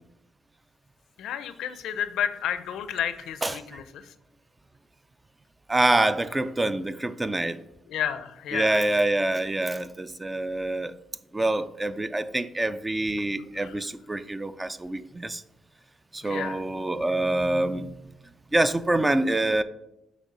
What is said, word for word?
Yeah, you can say that, but I don't like his weaknesses. Ah, the Krypton, the Kryptonite. Yeah, yeah, Yeah, yeah, yeah, yeah. That's uh, well, every I think every every superhero has a weakness. yeah. So um, yeah, Superman. Uh,